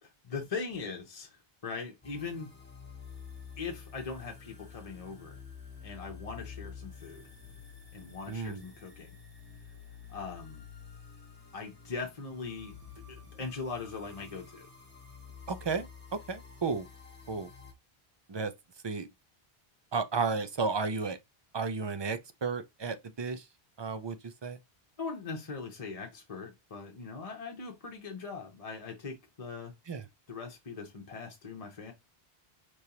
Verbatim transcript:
The thing is, right, even if I don't have people coming over and I want to share some food and want to mm. share some cooking, um, I definitely, enchiladas are like my go-to. Okay, okay, cool, cool. That's, see, uh, all right, so are you a, are you an expert at the dish, uh, would you say? I wouldn't necessarily say expert, but you know, I, I do a pretty good job. I, I take the Yeah. the recipe that's been passed through my family.